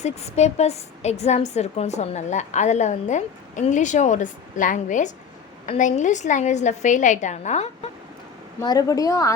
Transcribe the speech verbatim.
Six papers exams இருக்குன்னு சொன்னல, அதில் வந்து இங்கிலீஷும் ஒரு லாங்குவேஜ். அந்த இங்கிலீஷ் லாங்குவேஜில் ஃபெயில் ஆகிட்டாங்கன்னா மறுபடியும்